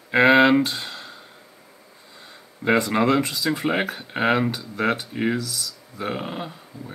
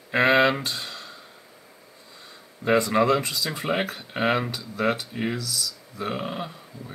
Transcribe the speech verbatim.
And there's another interesting flag, and that is the...